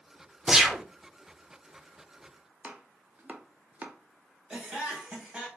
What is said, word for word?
(no speech)